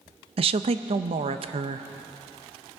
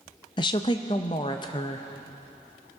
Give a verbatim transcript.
I shall make no more of her.